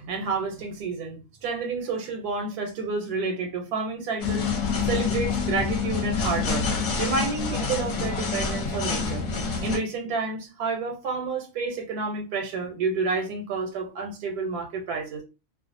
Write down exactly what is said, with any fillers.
and harvesting season, strengthening social bonds, festivals related to farming cycles, celebrates gratitude and hard work, reminding people of their dependence on nature. In recent times, however, farmers face economic pressure due to rising cost of unstable market prices.